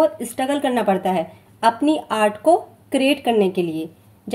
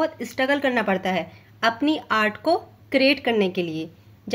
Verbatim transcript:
बहुत स्ट्रगल करना पड़ता है अपनी आर्ट को क्रिएट करने के लिए।